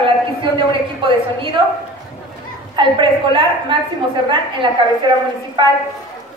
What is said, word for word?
La adquisición de un equipo de sonido al preescolar Máximo Cerdán en la cabecera municipal.